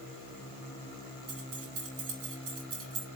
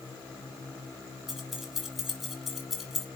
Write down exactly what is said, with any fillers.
(no speech)